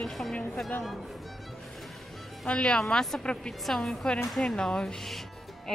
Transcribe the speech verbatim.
A gente come um cada um. Olha, ó, massa pra pizza um e quarenta e nove.